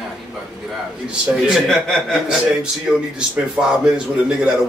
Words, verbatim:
Nah, he about to get out. He the same. He the same C E O need to spend five minutes with a nigga that'll